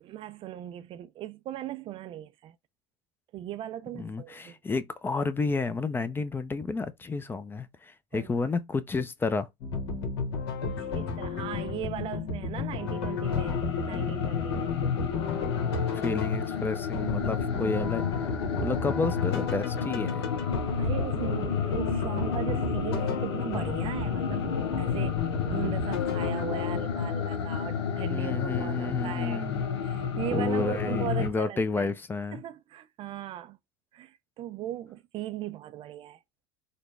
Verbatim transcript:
मैं सुनूंगी फिर, इसको मैंने सुना नहीं है शायद, तो ये वाला तो मैं हम्म, सुनूंगी। एक और भी है, मतलब नाइनटीन ट्वेंटी की भी ना अच्छी सॉन्ग है। एक वो है ना कुछ इस तरह। कुछ इस तरह, हाँ ये वाला उसमें है ना, नाइनटीन ट्वेंटी में, नाइनटीन ट्वेंटी फीलिंग एक्सप्रेसिंग, मतलब कोई अलग, मतलब कपल्स में तो बेस्ट ही है। में। अरे उस उस सॉन्ग का जो सीन है कितना बढ़िया है, मतलब ऐसे धुंध सा छाया हुआ है, हल्का हल्का सा, और ठंडियों हम्म का हम्म मौसम सा है। हम्म, ये वाला पूरा मुझको बहुत अच्छा एग्जॉटिक लगता वाइब्स हैं। है। हाँ, तो वो सीन भी बहुत बढ़िया है।